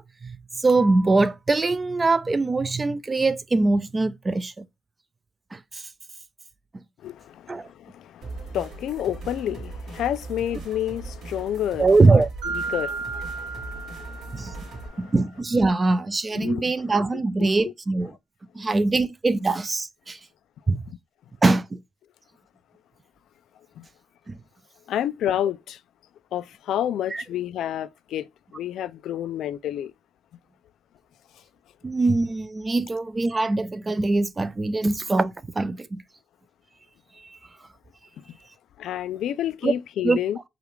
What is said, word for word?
So, bottling up emotion creates emotional pressure. Talking openly has made me stronger, not weaker. Yeah, sharing pain doesn't break you, hiding it does. I'm proud of how much we have get we have grown mentally. Hmm, me too. We had difficult days, but we didn't stop fighting. And we will keep healing